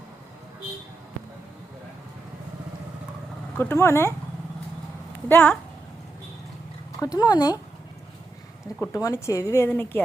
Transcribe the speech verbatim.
കുട്ടുമോനെ ഇതാ കുട്ടുമോനെ കുട്ടുമോന് ചെവി വേദനയ്ക്ക്